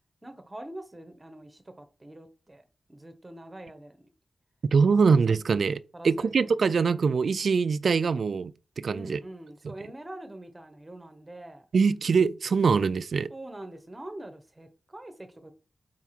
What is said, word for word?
なんか変わりますあの石とかって色って。ずっと長い間に。どうなんですかね。え、ガラス苔とかじゃなく、もう石自体がもうってうん感じうん。そう、エですよね。メラルドみたいな色なんで、えー、綺麗。そんなんあるんですね。そうなんです。なんだろう、石灰石とか